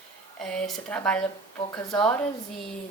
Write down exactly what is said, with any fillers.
É, você trabalha poucas horas e